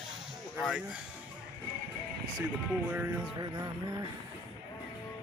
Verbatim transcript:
Pool area. See the pool area is right down there.